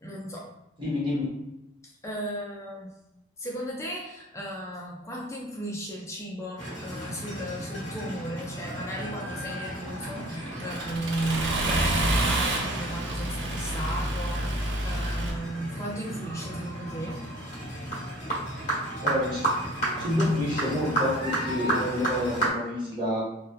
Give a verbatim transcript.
Non so. Dimmi, dimmi. Eh, secondo te, eh, quanto influisce il cibo, eh, sul, sul tuo umore? Cioè, magari quando sei nervoso, ehm, oppure quando sei stressato, ehm, quanto influisce secondo te? Eh, ci ci influisce molto anche perché a livello fisica